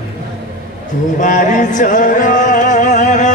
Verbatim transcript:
तुम्हारी चरण